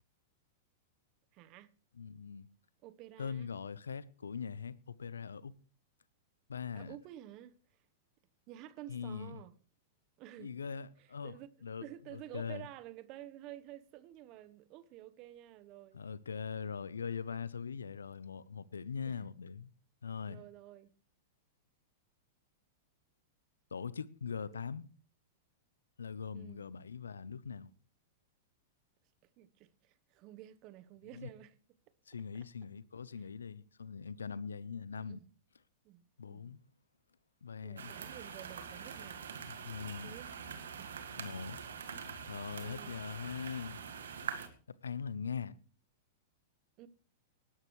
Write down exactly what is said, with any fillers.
Hả? Ừm, tên Opera gọi khác của nhà hát opera ở Úc. ở Ba, Úc ấy hả? Nhà hát con sò. hai, gì ghê á. tự Ồ, dưng được, tự dưng ok. opera là người ta hơi hơi sững, nhưng mà Úc thì ok nha. Rồi. Ok, rồi ghê cho ba sao biết vậy rồi. Một, một điểm nha, một điểm. Rồi, Rồi rồi. tổ chức G tám là gồm Ừ. G bảy và nước nào? Không biết, câu này không biết em ơi. Suy nghĩ, suy nghĩ, có suy nghĩ đi. Xong rồi em cho năm giây nha. Ừ. Năm, Ừ. Ừ. bốn, G ba, tám gồm G bảy và nước nào? hai, Không biết. một. Rồi, hết giờ ha. Đáp án là Nga. Ừ.